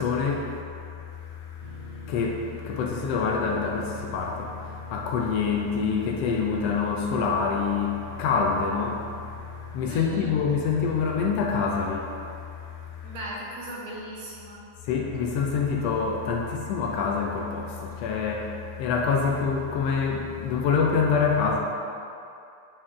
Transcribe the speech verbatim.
che, che potresti trovare da, da qualsiasi parte, accoglienti, che ti aiutano, solari, calde, no? Mi sentivo, mi sentivo veramente a casa lì. Beh, che cosa bellissima. Sì, mi sono sentito tantissimo a casa in quel posto, cioè era quasi più come non volevo più andare a casa.